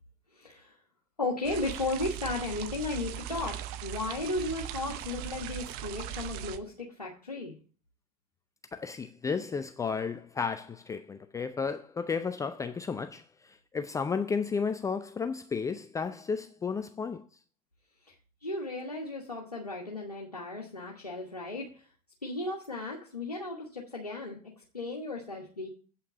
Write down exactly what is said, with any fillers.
Okay, before we start anything, I need to talk. Why do my socks look like they escaped from a glow stick factory? Uh, See, this is called fashion statement. Okay, for okay, first off, thank you so much. If someone can see my socks from space, that's just bonus points. You realize your socks are brighter than the entire snack shelf, right? Speaking of snacks, we are out of chips again. Explain yourself, please.